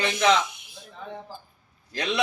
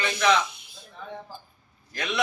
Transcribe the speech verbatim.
ಎಲ್ಲ